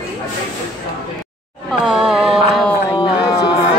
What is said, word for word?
Oh.